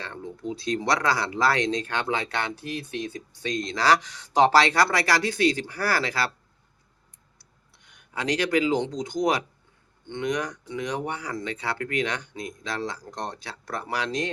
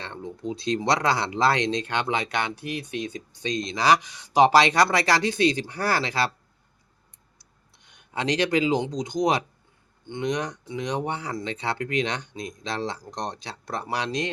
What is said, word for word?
หลวงปู่ทิมวัดระหันไร่นะครับรายการที่สี่สิบสี่นะต่อไปครับรายการที่สี่สิบห้านะครับอันนี้จะเป็นหลวงปู่ทวดเนื้อเนื้อว่านนะครับพี่ๆนะนี่ด้านหลังก็จะประมาณนี้